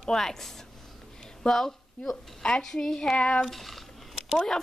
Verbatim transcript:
wax. Well, you actually have, well, you have